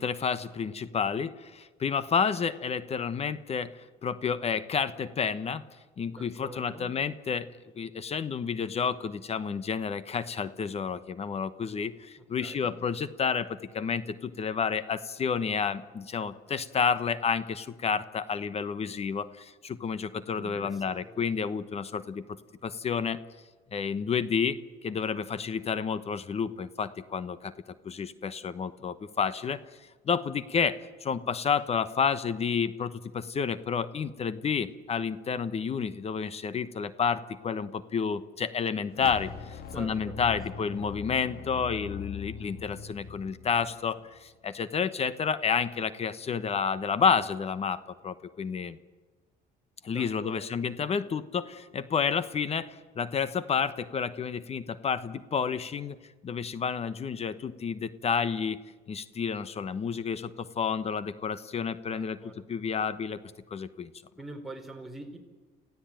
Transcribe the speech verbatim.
tre fasi principali. Prima fase è letteralmente proprio, ehm, carta e penna, in cui fortunatamente, qui essendo un videogioco diciamo in genere caccia al tesoro, chiamiamolo così, riuscivo a progettare praticamente tutte le varie azioni e a, diciamo, testarle anche su carta a livello visivo, su come il giocatore doveva andare. Quindi ho avuto una sorta di prototipazione, ehm, in due D che dovrebbe facilitare molto lo sviluppo, infatti quando capita così spesso è molto più facile. Dopodiché son passato alla fase di prototipazione però in tre D all'interno di Unity, dove ho inserito le parti quelle un po' più cioè elementari, Certo. fondamentali, tipo il movimento, il l'i l'interazione con il tasto, eccetera, eccetera, e anche la creazione della della base della mappa proprio, quindi l'isola dove si D'accordo. ambientava il tutto, e poi alla fine la terza parte è quella che viene definita parte di polishing, dove si vanno ad aggiungere tutti i dettagli in stile, non so, la musica di sottofondo, la decorazione per rendere il tutto D'accordo. più viabile, queste cose qui insomma. Quindi un po' diciamo così i